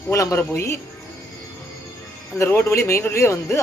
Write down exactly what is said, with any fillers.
ஊலம்பரம் போய் அந்த ரோடு வழி மெயின் ரோட்லேயே வந்து